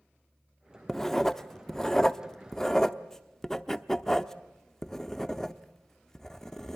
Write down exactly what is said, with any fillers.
(no speech)